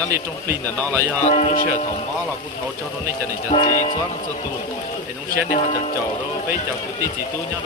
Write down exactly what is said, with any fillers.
那里种地呢，拿来呀，都是要头马了，不头叫到那家那家自己抓了这多，那种山的话就叫到被叫到地几多呢。